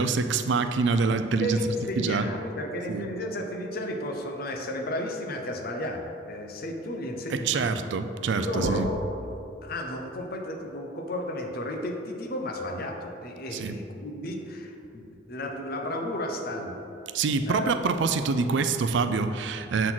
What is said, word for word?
Sex machina dell'intelligenza artificiale. Perché le intelligenze artificiali possono essere bravissime anche a sbagliare. Eh, se tu gli insegni... Eh certo, certo, sì, sì. Hanno un comportamento ripetitivo ma sbagliato. E, sì. Quindi la, la bravura sta... Sì, proprio a proposito di questo, Fabio... Eh,